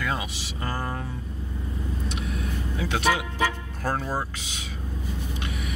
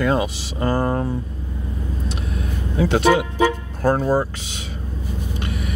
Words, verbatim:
else. Um, I think that's it. Horn works.